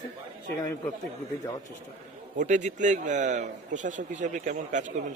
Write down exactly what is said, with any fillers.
সেখানে আমি প্রত্যেক বুথে যাওয়ার চেষ্টা করি। ভোটে জিতলে প্রশাসক হিসেবে কেমন কাজ করবেন